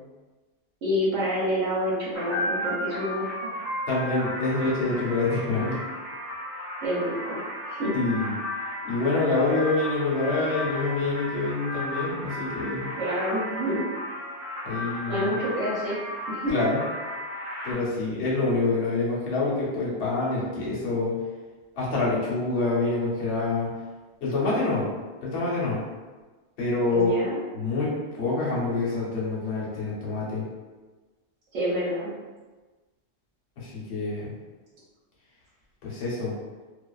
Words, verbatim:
Y para el helado de chocolate creo que es un lujo. También es leche de chocolate, claro. Qué rico. Sí. Y bueno, la Oreo viene preparada y luego viene que ven también, así que Claro. No hay ahí, mucho que hacer. claro. Pero sí, es lo único que no viene congelado porque pues, el pan, el queso, hasta la lechuga viene congelada. El tomate no, el tomate no. Pero Ya, muy pocas hamburguesas del McDonald's tienen tomate. sí, es verdad. Así que, pues eso.